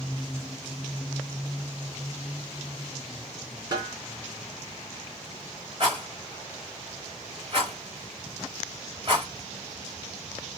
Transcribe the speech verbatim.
(no speech)